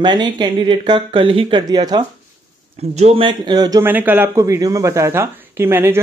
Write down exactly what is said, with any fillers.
मैंने कैंडिडेट का कल ही कर दिया था, जो मैं जो मैंने कल आपको वीडियो में बताया था कि मैंने जो